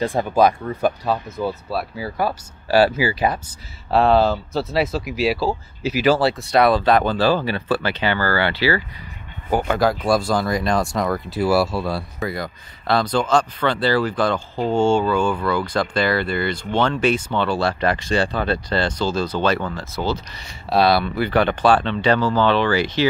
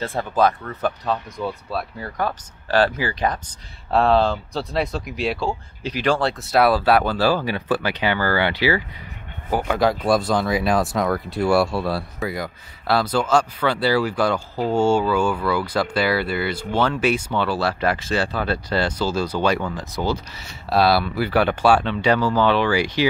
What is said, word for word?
does have a black roof up top as well as black mirror caps. Uh, mirror caps. Um, so it's a nice looking vehicle. If you don't like the style of that one though, I'm going to flip my camera around here. Oh, I got gloves on right now. It's not working too well. Hold on. There we go. Um, so up front there, we've got a whole row of Rogues up there. There's one base model left, actually. I thought it uh, sold. There was a white one that sold. Um, we've got a Platinum demo model right here.